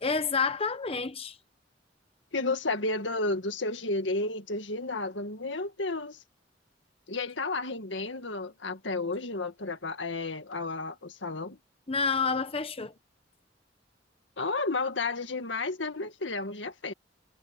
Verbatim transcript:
Exatamente. Que não sabia do- dos seus direitos, de nada. Meu Deus. E aí tá lá rendendo até hoje lá o, traba- é, a- a- o salão. Não, ela fechou. Oh, maldade demais, né, minha filha? Um dia feio.